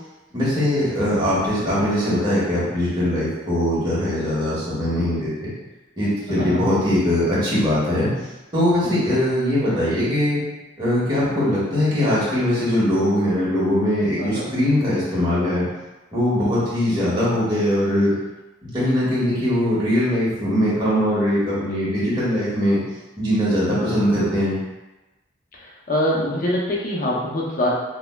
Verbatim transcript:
वैसे अ, आप जैसे आपने जैसे बताया कि आप डिजिटल लाइफ़ को जो है ज़्यादा समय नहीं देते। ये तो चलिए बहुत ही एक अ, अच्छी बात है। तो वैसे अ, ये बताइए कि अ, क्या आपको लगता है कि आजकल वैसे जो लोग हैं, लोगों में एक जो स्क्रीन का इस्तेमाल है, वो बहुत ही ज़्यादा हो गया है और कहीं न कहीं देखिए वो रियल लाइफ़ में कम और एक अपनी एक डिजिटल लाइफ़ में जीना ज़्यादा पसंद करते हैं? अ, मुझे लगता है कि हाँ, बहुत ज़्यादा